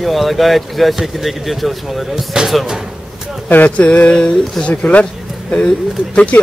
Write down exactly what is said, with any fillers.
Valla gayet güzel şekilde gidiyor çalışmalarımız. Size sormadım. Evet, e, teşekkürler. E, peki